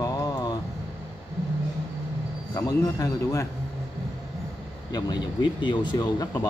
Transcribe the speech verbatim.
có cảm ứng hết ha cô chú ha. Dòng này dòng vê i pê pê ô xê ô rất là bền.